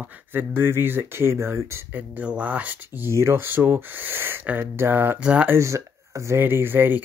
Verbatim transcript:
the movies that came out in the last year or so, and uh, that is very, very